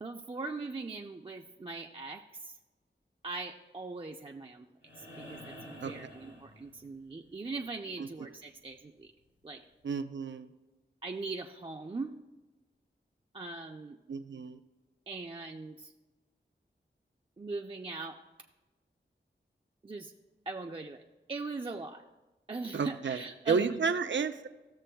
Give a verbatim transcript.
Before moving in with my ex, I always had my own place because that's very Okay. important to me. Even if I needed to work Mhm. six days a week, like Mhm. I need a home. Um, Mhm. and moving out just I won't go into it. It was a lot. Okay. Oh, you Um kinda answered